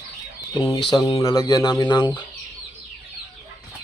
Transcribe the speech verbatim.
Itong isang lalagyan namin ng